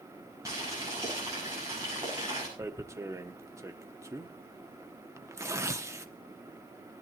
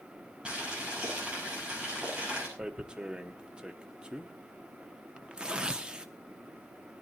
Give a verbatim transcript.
Paper tearing, take two.